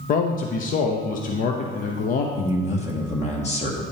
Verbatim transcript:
The problem to be solved was to market an Gallant. He knew nothing of the man's servant.